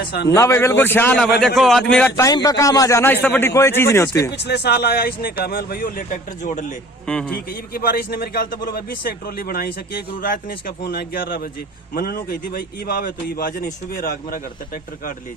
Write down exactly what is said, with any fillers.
ना भाई बिल्कुल शान है भाई। देखो आदमी का टाइम पे काम आ जाना, इससे बड़ी कोई चीज नहीं होती। पिछले साल आया इसने कहा मैं भाई ले ट्रैक्टर जोड़ ले, ठीक है। इनकी बार इसने मेरे ख्याल से बोलो भाई बीस से ट्रॉली बनाई सके। रात ने इसका फोन आया ग्यारह बजे, मननू कही थी भाई ईब आवे तो ईब आज नहीं सुबह राग मेरा घर से ट्रैक्टर काट लीजिए।